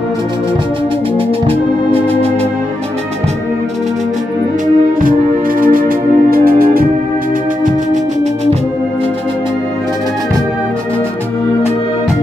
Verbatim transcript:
(no speech)